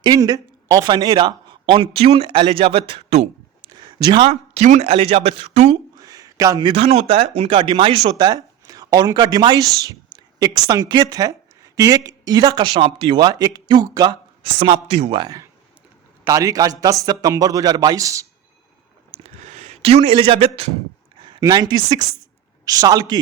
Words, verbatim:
End of an era on queen Elizabeth two. जी हाँ, queen Elizabeth two का निधन होता है, उनका डिमाइस होता है, और उनका डिमाइस एक संकेत है कि एक ईरा का समाप्ति हुआ, एक युग का समाप्ति हुआ है। तारीख आज दस सितंबर दो हज़ार बाईस। क्वीन एलिजाबेथ छियानवे साल की